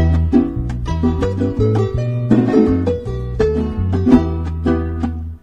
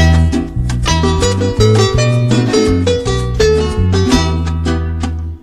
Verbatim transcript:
(no speech)